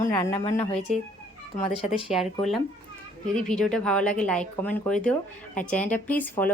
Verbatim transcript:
রান্না বান্না হয়েছে তোমাদের সাথে শেয়ার করলাম। যদি ভিডিওটা ভালো লাগে লাইক কমেন্ট করে দিও, আর চ্যানেলটা প্লিজ ফলো